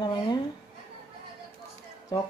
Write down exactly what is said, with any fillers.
namanya cok